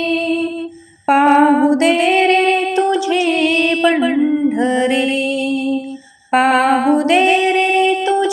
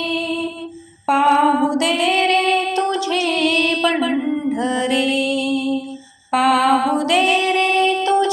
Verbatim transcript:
पाहू दे रे तुझे पंढरी, पाहू दे रे